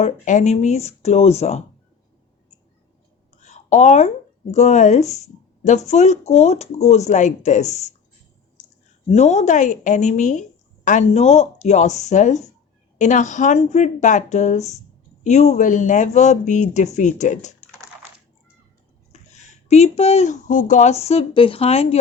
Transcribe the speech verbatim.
your enemies closer. Or girls, the full quote goes like this: know thy enemy and know yourself. In a hundred battles, you will never be defeated. People who gossip behind your